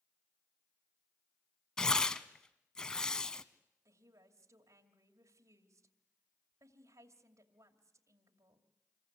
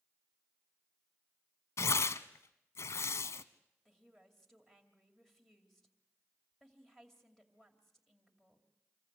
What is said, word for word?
The hero, still angry, refused, but he hastened at once to Ingeborg.